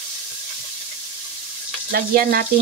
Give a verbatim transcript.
Lagyan natin